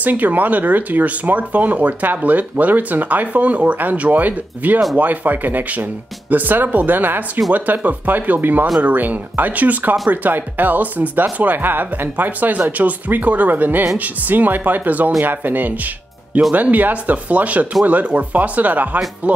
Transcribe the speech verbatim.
Sync your monitor to your smartphone or tablet, whether it's an iPhone or Android, via Wi-Fi connection. The setup will then ask you what type of pipe you'll be monitoring. I choose copper type L since that's what I have, and pipe size I chose three quarter of an inch, seeing my pipe is only half an inch. You'll then be asked to flush a toilet or faucet at a high flow.